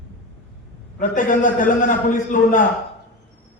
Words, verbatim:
ప్రత్యేకంగా తెలంగాణ పోలీసులో ఉన్న